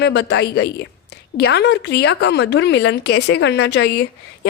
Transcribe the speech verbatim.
में बताई गई है। ज्ञान और क्रिया का मधुर मिलन कैसे करना चाहिए,